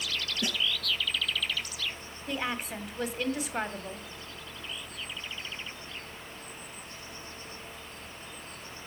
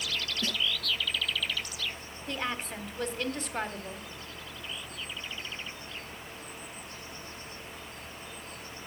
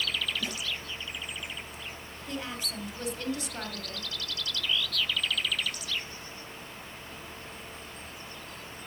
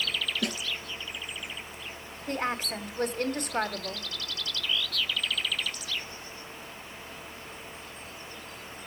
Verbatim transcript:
The accent was indescribable.